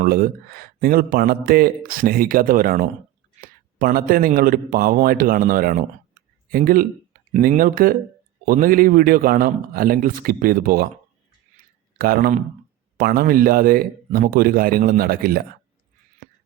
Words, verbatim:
ഉള്ളത്. നിങ്ങൾ പണത്തെ സ്നേഹിക്കാത്തവരാണോ? പണത്തെ നിങ്ങളൊരു പാവമായിട്ട് കാണുന്നവരാണോ? എങ്കിൽ നിങ്ങൾക്ക് ഒന്നുകിൽ ഈ വീഡിയോ കാണാം, അല്ലെങ്കിൽ സ്കിപ്പ് ചെയ്ത് പോകാം. കാരണം പണമില്ലാതെ നമുക്കൊരു കാര്യങ്ങളും നടക്കില്ല.